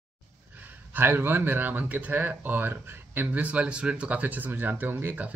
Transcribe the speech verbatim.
Hi everyone, मेरा नाम अंकित है और एमबीबीएस वाले स्टूडेंट तो काफ़ी अच्छे से मुझे जानते होंगे। काफ़ी